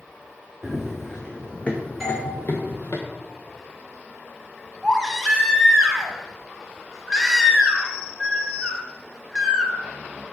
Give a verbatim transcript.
(no speech)